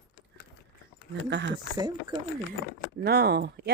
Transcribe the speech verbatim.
Naka- the same color. No. Yeah.